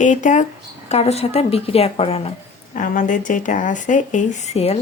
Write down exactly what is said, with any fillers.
এটা কারোর সাথে বিক্রিয়া করে না। আমাদের যেটা আছে এই সেল